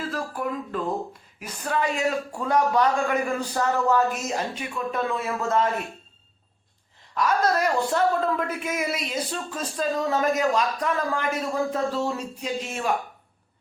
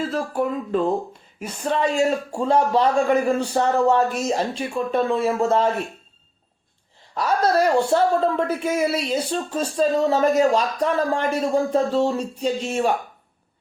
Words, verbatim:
ತಿಳಿದುಕೊಂಡು ಇಸ್ರಾಯೇಲ್ ಕುಲ ಭಾಗಗಳಿಗನುಸಾರವಾಗಿ ಹಂಚಿಕೊಟ್ಟನು ಎಂಬುದಾಗಿ. ಆದರೆ ಹೊಸ ಒಡಂಬಡಿಕೆಯಲ್ಲಿ ಯೇಸು ಕ್ರಿಸ್ತನು ನಮಗೆ ವಾಗ್ದಾನ ಮಾಡಿರುವಂಥದ್ದು ನಿತ್ಯ ಜೀವ.